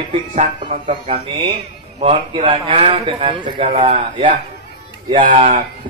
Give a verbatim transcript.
Pingsan penonton kami, mohon kiranya dengan segala ya ya